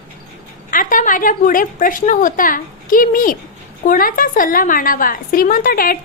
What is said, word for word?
आता माझ्या पुढे प्रश्न होता की मी कोणाचा सल्ला मानावा. श्रीमंत डॅड